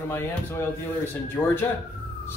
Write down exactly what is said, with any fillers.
One of my AMSOIL dealers in Georgia.